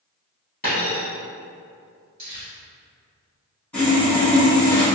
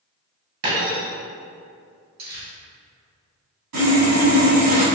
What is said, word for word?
(no speech)